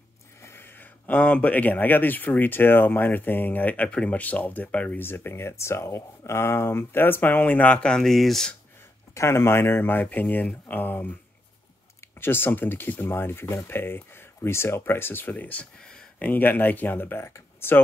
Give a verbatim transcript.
Um, but again, I got these for retail, minor thing. I, I pretty much solved it by re-zipping it. So um, that's my only knock on these. Kind of minor in my opinion. Um, just something to keep in mind if you're going to pay resale prices for these. And you got Nike on the back.